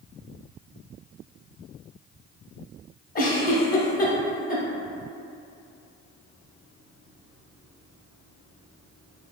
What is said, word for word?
(no speech)